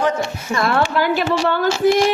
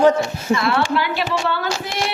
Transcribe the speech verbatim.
Oh, kan kayak mau banget sih.